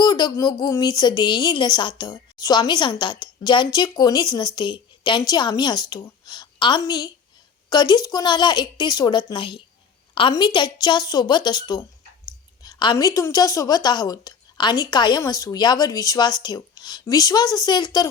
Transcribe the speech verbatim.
डगमगुमीचं देईल साथ. स्वामी सांगतात, ज्यांचे कोणीच नसते त्यांचे आम्ही असतो. आम्ही कधीच कोणाला एकटे सोडत नाही. आम्ही त्याच्यासोबत असतो. आम्ही तुमच्यासोबत आहोत आणि कायम असू यावर विश्वास ठेव. विश्वास असेल तर